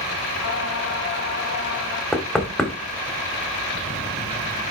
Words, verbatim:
(no speech)